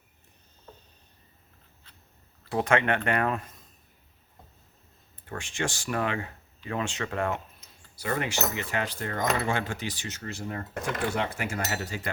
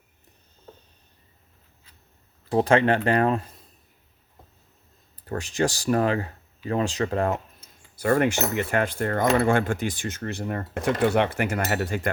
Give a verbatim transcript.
We'll tighten that down to where it's just snug. You don't want to strip it out. So everything should be attached there. I'm going to go ahead and put these two screws in there. I took those out thinking I had to take that